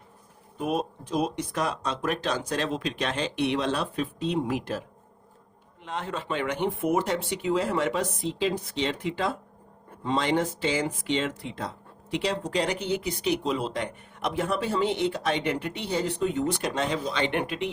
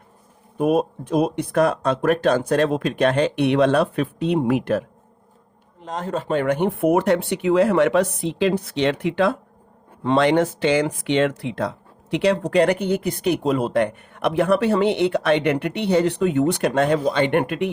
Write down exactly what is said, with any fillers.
तो जो इसका करेक्ट आंसर है वो फिर क्या है, ए वाला फिफ्टी मीटर। बिस्मिल्लाहिर्रहमानिर्रहीम। फोर्थ एमसीक्यू है हमारे पास, secant square theta minus ten square theta. ठीक है, वो कह रहा है कि ये किसके इक्वल होता है। अब यहाँ पे हमें एक आइडेंटिटी है जिसको यूज करना है, वो आइडेंटिटी